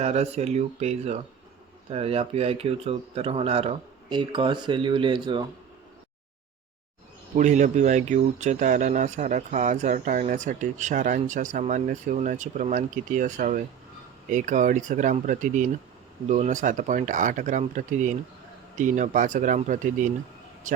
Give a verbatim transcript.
असेल्यू page, तर या P I क्यूचं उत्तर होणार एक सेल्युलेज. पुढील पी वाय क्यू उच्च तारणासारक हा आजार टाळण्यासाठी क्षारांच्या सामान्य सेवनाचे प्रमाण किती असावे? एक अडीच ग्राम प्रतिदिन, दोन सात पॉईंट आठ ग्राम प्रतिदिन, तीन पाच ग्राम प्रतिदिन,